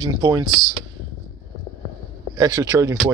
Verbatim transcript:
Charging points, extra charging points.